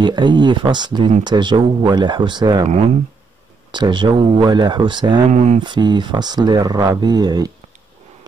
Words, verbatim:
في أي فصل تجول حسام؟ تجول حسام في فصل الربيع.